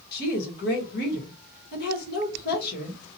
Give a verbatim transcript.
She is a great reader and has no pleasure